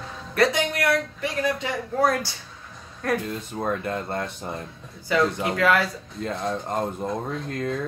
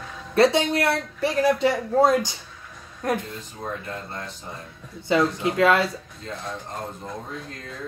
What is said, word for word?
Good thing we aren't big enough to warrant. Dude, this is where I died last time. So keep um, your eyes. Yeah, I, I was over here.